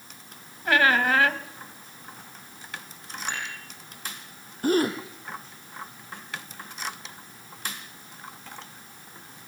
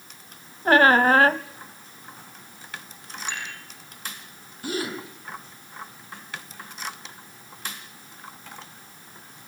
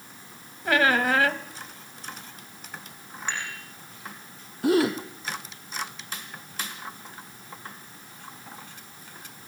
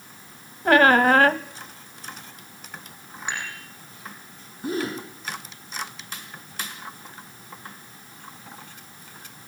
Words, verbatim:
(no speech)